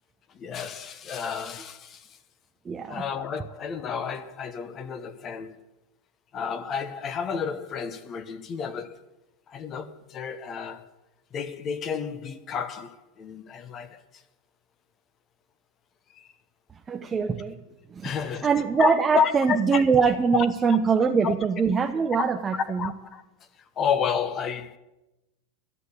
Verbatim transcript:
Yes. Uh, Yeah. um, I, I don't know. I, I don't. I'm not a fan. Um, I, I have a lot of friends from Argentina, but I don't know. They're uh, they they can be cocky, and I don't like that. Okay, okay. And what accents do you like the most from Colombia? Because we have a lot of accents. Oh well, I